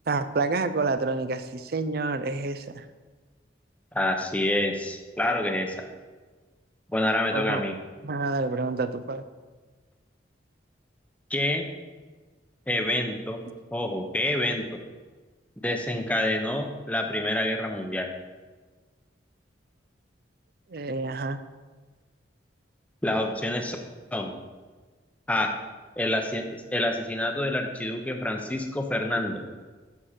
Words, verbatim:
Las placas de Colatrónica, sí señor, es esa. Así es, claro que es esa. Bueno, ahora me toca a Ajá, mí. ajá, dale, pregunta tu padre. ¿Qué evento, ojo, qué evento desencadenó la Primera Guerra Mundial? Eh, ajá. Las opciones son A, el, asi- el asesinato del archiduque Francisco Fernando.